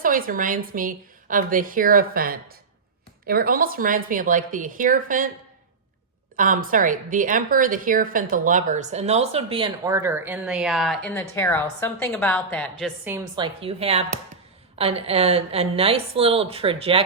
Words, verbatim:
always reminds me of the Hierophant. It almost reminds me of like the Hierophant, um, sorry, the Emperor, the Hierophant, the Lovers. And those would be in order in the uh, in the tarot. Something about that just seems like you have an, a, a nice little trajectory